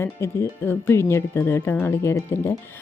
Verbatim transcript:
ഇത് പിഴിഞ്ഞെടുത്തത് കേട്ടോ, നാളികേരത്തിൻ്റെ